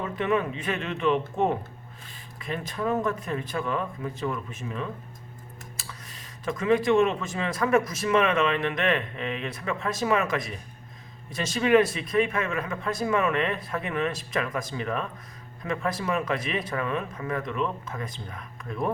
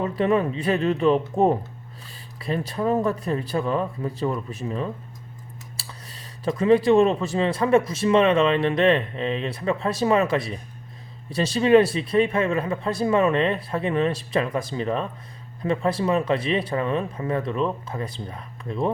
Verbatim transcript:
볼 때는 유세 누유도 없고 괜찮은 것 같아요. 이 차가 금액적으로 보시면, 자 금액적으로 보시면 삼백구십만 원에 나와 있는데 예, 이게 삼백팔십만 원까지 이천십일 년식 케이 파이브를 삼백팔십만 원에 사기는 쉽지 않을 것 같습니다. 삼백팔십만 원까지 저랑은 판매하도록 하겠습니다. 그리고